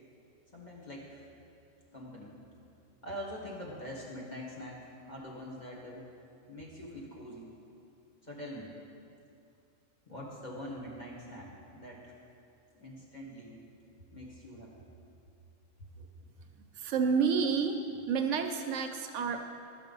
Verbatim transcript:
sometimes like company. I also think the best midnight snack are the ones that uh, makes you feel cozy. So tell me, what's the one midnight snack that instantly makes you happy? For me, midnight snacks are